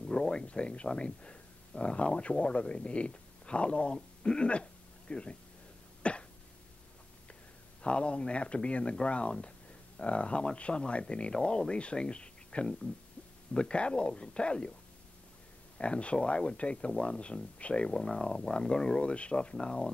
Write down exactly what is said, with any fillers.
growing things. I mean, uh, how much water they need, how long, excuse me, how long they have to be in the ground, uh, how much sunlight they need. All of these things can, the catalogs will tell you. And so I would take the ones and say, well, now, well, I'm going to grow this stuff now